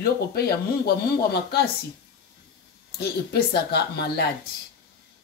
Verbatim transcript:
Loko pe ya mungu wa mungu wa makasi e epesaka maladi.